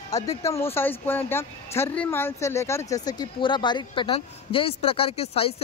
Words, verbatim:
अधिकतम वो साइज क्वालिटियाँ छर्री माल से लेकर जैसे कि पूरा बारीक पैटर्न, ये इस प्रकार के साइज